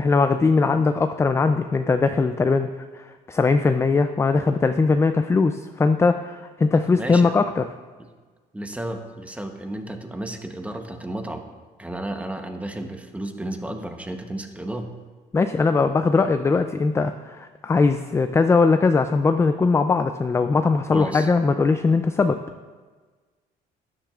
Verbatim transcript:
احنا واخدين من عندك اكتر من عندي، ان انت داخل تقريبا بسبعين في المية وانا داخل بتلاتين في المية كفلوس، فانت انت الفلوس ماشي. تهمك اكتر. لسبب لسبب ان انت هتبقى ماسك الاداره بتاعت المطعم. يعني انا انا انا داخل بفلوس بنسبه اكبر عشان انت تمسك الاداره. ماشي، انا ب- باخد رايك دلوقتي، انت عايز كذا ولا كذا، عشان برضو نكون مع بعض، عشان لو المطعم حصل له خلاص، حاجه ما تقوليش ان انت السبب.